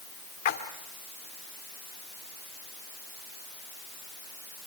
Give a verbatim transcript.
(no speech)